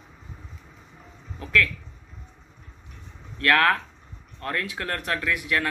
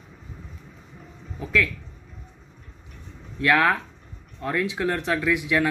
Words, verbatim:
Okay. या orange कलरचा dress ज्यांना